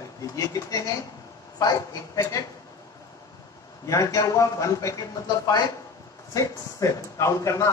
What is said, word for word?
ये कितने हैं? फाइव, एक पैकेट। यहाँ क्या हुआ? वन पैकेट मतलब फाइव, सिक्स, सेवन। काउंट करना